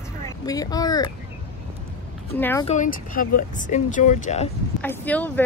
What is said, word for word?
We are now going to Publix in Georgia. I feel very